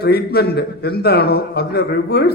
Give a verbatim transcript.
treatment എന്താണോ അതിനെ reverse